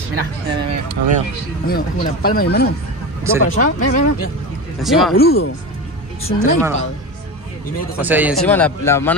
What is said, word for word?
Mirá, mirá, mirá. Amigo. Amigo, como la palma de mi mano. ¿Va para allá? Mirá, mirá, mirá. Encima, mirá, boludo. Es un iPad. O sea, y encima la, la mano.